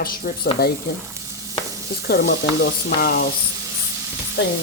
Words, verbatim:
strips of bacon. Just cut them up in little small things.